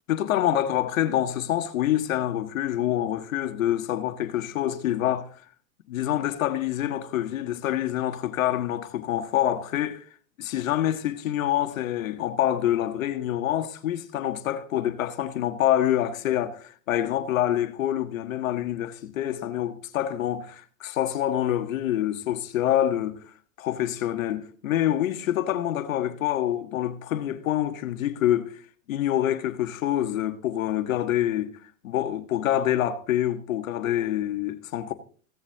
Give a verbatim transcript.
Je suis totalement d'accord. Après, dans ce sens, oui, c'est un refuge où on refuse de savoir quelque chose qui va, disons, déstabiliser notre vie, déstabiliser notre calme, notre confort. Après, si jamais cette ignorance, et on parle de la vraie ignorance, oui, c'est un obstacle pour des personnes qui n'ont pas eu accès à, par exemple, à l'école ou bien même à l'université. C'est un obstacle dans, que ce soit dans leur vie euh, sociale, euh, professionnelle. Mais oui, je suis totalement d'accord avec toi au- dans le premier point où tu me dis que ignorer quelque chose pour euh, garder, bon, pour garder la paix ou pour garder son